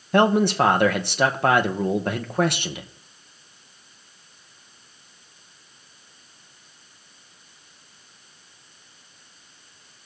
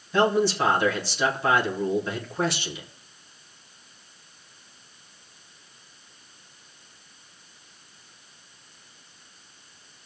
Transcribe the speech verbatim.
Feldman's father had stuck by the rule but had questioned it.